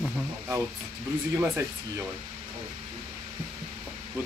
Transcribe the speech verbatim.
А вот блюз yigirma sakkiz ga qo'y.